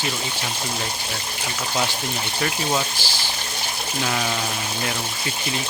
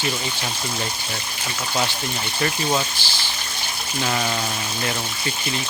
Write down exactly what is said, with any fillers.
zero eight, something like that. Ang capacity niya ay thirty watts na merong fifty